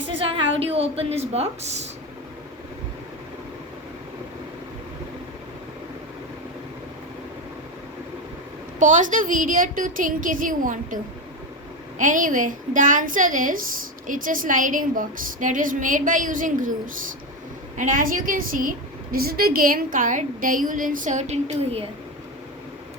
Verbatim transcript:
This is on how do you open this box. Pause the video to think if you want to. Anyway, the answer is it's a sliding box that is made by using grooves. And as you can see, this is the game card that you'll insert into here.